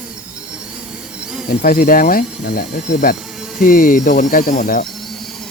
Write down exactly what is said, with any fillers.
เห็นไฟสีแดงไหมนั่นแหละก็คือแบตที่โดนใกล้จะหมดแล้ว